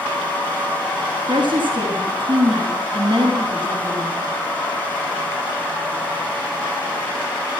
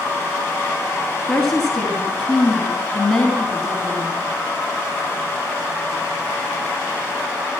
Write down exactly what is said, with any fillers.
First is stated the kingdom, and then the divinity.